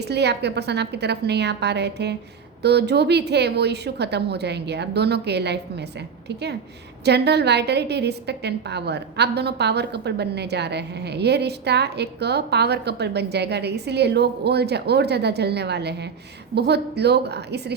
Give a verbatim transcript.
इसलिए आपके पर्सन आपकी तरफ नहीं आ पा रहे थे। तो जो भी थे वो इश्यू ख़त्म हो जाएंगे आप दोनों के लाइफ में से, ठीक है। General Vitality, respect and power, आप दोनों पावर कपल बनने जा रहे हैं। ये रिश्ता एक पावर कपल बन जाएगा, इसीलिए लोग और जा, और ज़्यादा जलने वाले हैं। बहुत लोग इस